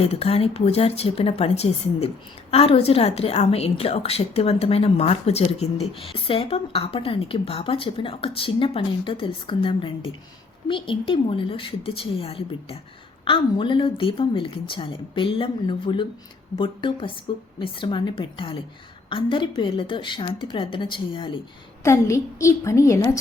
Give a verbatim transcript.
లేదు. కానీ పూజారి చెప్పిన పని చేసింది. ఆ రోజు రాత్రి ఆమె ఇంట్లో ఒక శక్తివంతమైన మార్పు జరిగింది. శాపం ఆపటానికి బాబా చెప్పిన ఒక చిన్న పని ఏంటో తెలుసుకుందాం రండి. మీ ఇంటి మూలలో శుద్ధి చేయాలి బిడ్డ. ఆ మూలలో దీపం వెలిగించాలి. బెల్లం, నువ్వులు, బొట్టు, పసుపు మిశ్రమాన్ని పెట్టాలి. అందరి పేర్లతో శాంతి ప్రార్థన చేయాలి. తల్లి, ఈ పని ఎలా